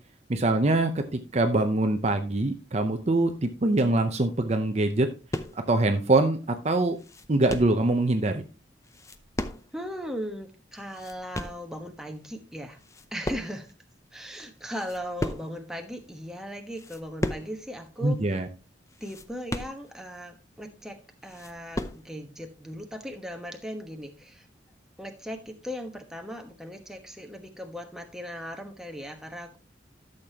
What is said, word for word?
Misalnya ketika bangun pagi, kamu tuh tipe yang langsung pegang gadget atau handphone atau enggak dulu kamu menghindari? Hmm, kalau bangun pagi ya, kalau bangun pagi iya lagi, kalau bangun pagi sih aku Oh iya. tipe yang, eee, ngecek, eee, gadget dulu, tapi dalam artian gini, ngecek itu yang pertama bukan ngecek sih, lebih ke buat matiin alarm kali ya, karena